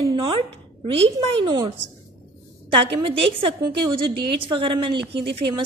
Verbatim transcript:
not read my notes, ताकि मैं देख सकूं कि वो जो डेट्स वगैरह मैंने लिखी थी फेमस